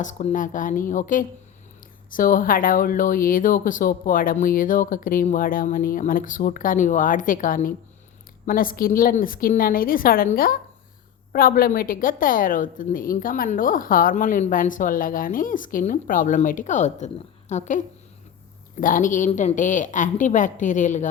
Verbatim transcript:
రాసుకున్నా కానీ okay. So హడావుల్లో ఏదో ఒక సోప్ వాడము, ఏదో ఒక క్రీమ్ వాడామని మనకు సూట్ కానీ వాడితే కానీ మన స్కిన్ల స్కిన్ అనేది సడన్గా ప్రాబ్లమేటిక్గా తయారవుతుంది. ఇంకా మనలో హార్మోన్ ఇంబ్యాలెన్స్ వల్ల కానీ స్కిన్ ప్రాబ్లమేటిక్ అవుతుంది. ఓకే, దానికి ఏంటంటే యాంటీ బ్యాక్టీరియల్గా